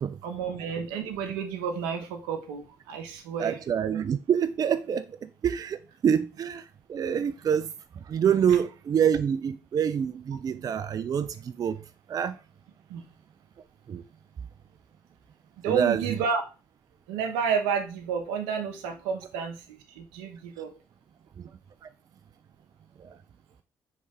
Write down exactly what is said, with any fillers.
Oh man, anybody will give up nine for couple. I swear. Actually. Because you don't know where you where you will be later and you want to give up. Ah. Hmm. So Don't that's give it. up. Never ever give up. Under no circumstances should you give up. Yeah.